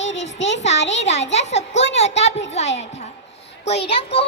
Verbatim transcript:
रिश्ते सारे राजा सबको न्योता भिजवाया था। कोई रंग को